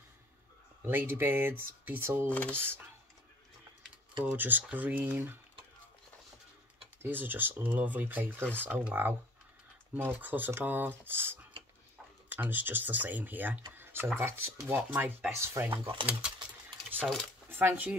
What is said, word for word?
ladybirds, beetles, gorgeous green. These are just lovely papers. Oh wow, more cut aparts, and it's just the same here. So that's what my best friend got me. So thank you